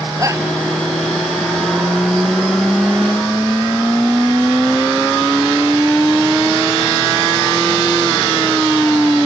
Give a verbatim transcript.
(no speech)